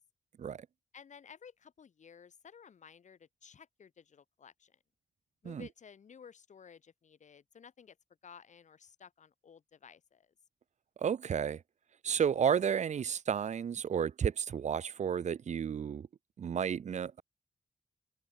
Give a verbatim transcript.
Right. And then every couple years, set a reminder to check your digital collection. Move Hmm. it to newer storage if needed so nothing gets forgotten or stuck on old devices. Okay. So are there any signs or tips to watch for that you might know